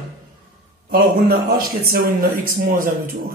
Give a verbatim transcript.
Alors on a h qui est ça, on a x moins un de tout.